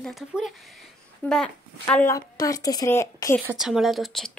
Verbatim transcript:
andata pure. Beh, alla parte tre che facciamo la doccia e